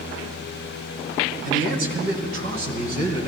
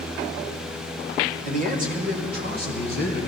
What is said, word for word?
And the ants commit atrocities in the